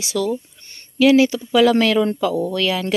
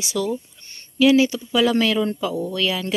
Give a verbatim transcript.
So, yan, ito pa pala meron pa oh. Yan,